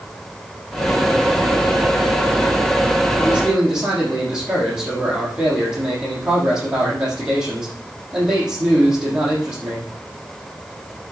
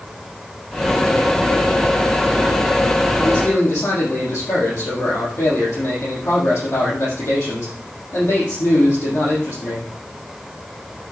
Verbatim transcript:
I was feeling decidedly discouraged over our failure to make any progress with our investigations, and Bates' news did not interest me.